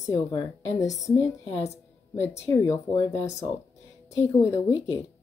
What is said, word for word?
silver, and the smith has material for a vessel. Take away the wicked,